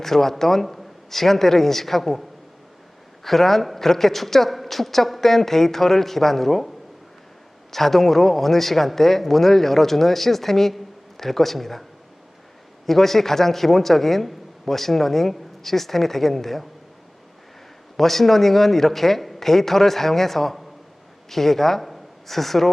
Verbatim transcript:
들어왔던 시간대를 인식하고 그러한 그렇게 축적, 축적된 데이터를 기반으로 자동으로 어느 시간대에 문을 열어주는 시스템이 될 것입니다. 이것이 가장 기본적인 머신러닝 시스템이 되겠는데요. 머신러닝은 이렇게 데이터를 사용해서 기계가 스스로